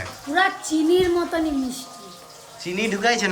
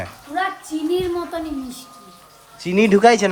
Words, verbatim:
পুরা চিনির মতনই মিষ্টি। চিনি ঢুকাইছে